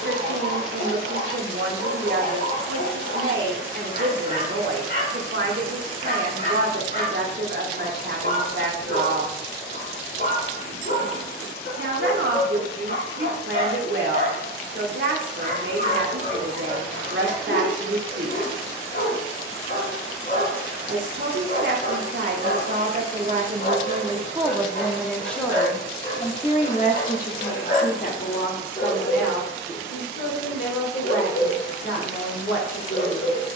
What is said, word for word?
Christine in the kitchen one to the other, pointed to May and visibly annoyed to find that his plan wasn't productive of much happiness after all. Now run off with you, you planned it well. So Jasper, made happy for the day, rushed back to his seat. As Toby stepped inside, he saw that the wagon was nearly full of women and children, and fearing lest he should take a seat that belonged to someone else, he stood in the middle of the wagon, not knowing what to do.